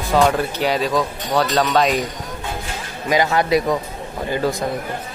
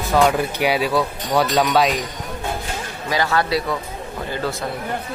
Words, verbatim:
Order किया है, देखो बहुत लंबा है। मेरा हाथ देखो और ये डोसा देखो।